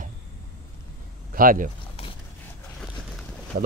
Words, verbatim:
खा लो।